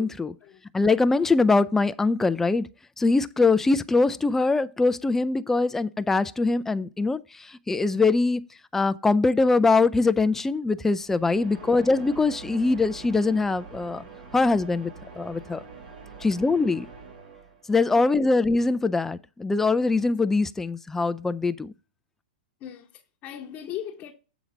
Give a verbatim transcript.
through. And like I mentioned about my uncle, right? So he's close she's close to her, close to him, because and attached to him, and you know he is very uh, competitive about his attention with his uh, wife, because just because she, he does she doesn't have uh, her husband with uh, with her, she's lonely. So there's always a reason for that. There's always a reason for these things, how what they do. Hmm. I believe it get